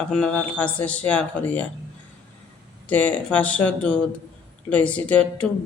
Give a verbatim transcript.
আপনার কাছে শেয়ার করিয়া তে পাঁচশো দুধ লইছি তো একটু